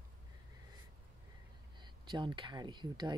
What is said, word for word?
John Carley, who died